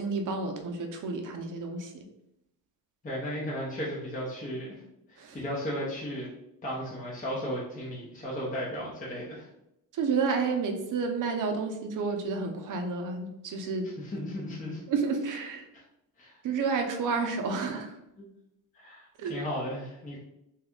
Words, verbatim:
精力帮我同学处理他那些东西。对，那你可能确实比较去，比较适合去当什么销售经理、销售代表之类的。就觉得哎，每次卖掉东西之后觉得很快乐，就是热爱出二手。挺好的，你